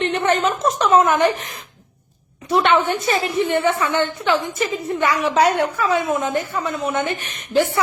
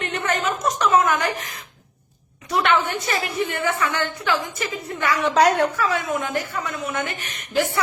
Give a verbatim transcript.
निफ्राय इमान खस्थ' मावनानै two thousand seventeen निफ्राय साननानै two thousand seventeen आङो बायहेरायाव खामानि मावनानै खामानि मावनानै बे